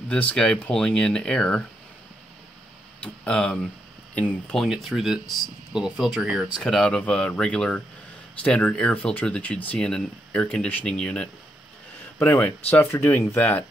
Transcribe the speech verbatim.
this guy pulling in air um, and pulling it through this little filter here. It's cut out of a regular standard air filter that you'd see in an air conditioning unit. But anyway, so after doing that,